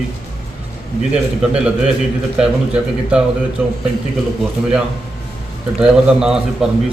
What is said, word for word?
ਜਿਹਦੇ ਵਿੱਚ ਗੰਢੇ ਲੱਦੇ ਹੋਏ ਸੀ। ਜਿਹਦੇ ਕੈਬਨ ਨੂੰ ਚੈੱਕ ਕੀਤਾ, ਉਹਦੇ ਵਿੱਚੋਂ ਪੈਂਤੀ ਕਿਲੋ ਗੋਸ਼ਤ ਮਿਲਿਆ ਤੇ ਡਰਾਈਵਰ ਦਾ ਨਾਮ ਸੀ ਪਰਮਜੀਤ